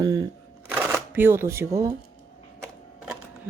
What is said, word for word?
비옷 옷이고